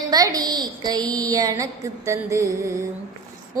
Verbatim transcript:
படி கையணக்கு தந்து